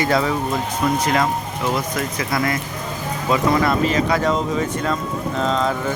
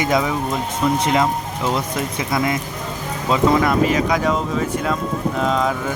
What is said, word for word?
যাবে বল শুনছিলাম, অবশ্যই সেখানে বর্তমানে আমি একা যাবো ভেবেছিলাম, আর